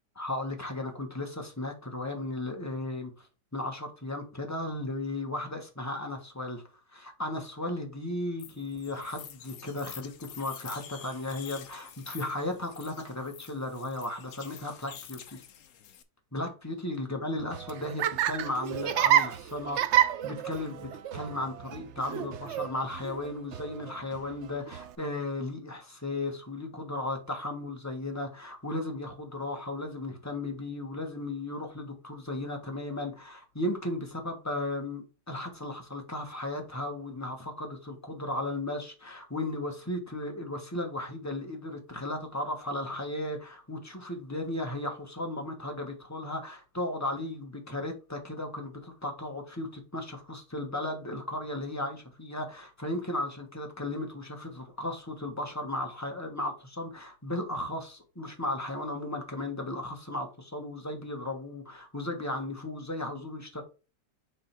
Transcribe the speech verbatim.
هقول لك حاجة. أنا كنت لسه سمعت رواية من ال- آه، من عشرة أيام كده، لواحدة اسمها أنا سويل. أنا سويل دي حد كده خدتني في مو- في حتة تانية. هي في حياتها كلها ما كتبتش إلا رواية واحدة، سميتها بلاك بيوتي. بلاك بيوتي الجمال الأسود ده. هي بتتكلم عن عن نفسنا. بتتكلم بتتكلم عن طريقة تعامل البشر مع الحيوان، وازاي ان الحيوان ده آه ليه إحساس وليه قدرة على التحمل زينا، ولازم ياخد راحة، ولازم نهتم بيه، ولازم يروح لدكتور زينا تماما. يمكن بسبب آم، الحادثة اللي حصلت لها في حياتها، وإنها فقدت القدرة على المشي، وإن وسيلة الوسيلة الوحيدة اللي قدرت تخليها تتعرف على الحياة وتشوف الدنيا هي حصان مامتها جابته لها، تقعد عليه بكاريتا كده، وكانت بتطلع تقعد فيه وتتمشى في وسط البلد القرية اللي هي عايشة فيها. فيمكن علشان كده اتكلمت وشافت قسوة البشر مع الح... مع الحصان بالأخص، مش مع الحيوان عموما كمان، ده بالأخص مع الحصان، وازاي بيضربوه، وازاي بيعنفوه، وازاي عاوزوه يشتغل.